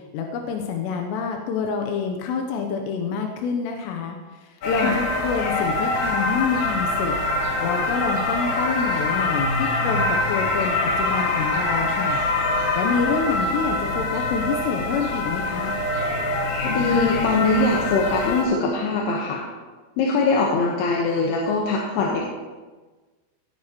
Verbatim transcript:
แล้วก็เป็นสัญญาณว่าตัวเราเองเข้าใจตัวเองมากขึ้นนะคะลองทบทวนสิ่งที่ทำให้มีความสุขแล้วก็ลองตั้งเป้าหมายใหม่ที่ตรงกับตัวตนปัจจุบันของเราค่ะและมีเรื่องไหนที่อยากจะโฟกัสเป็นพิเศษเพิ่มอีกไหมคะพอดีตอนนี้อยากโฟกัสเรื่องสุขภาพอะค่ะไม่ค่อยได้ออกกำลังกายเลยแล้วก็พักผ่อนเนี่ย